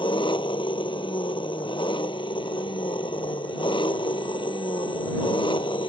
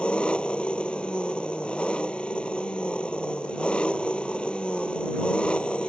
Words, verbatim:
(no speech)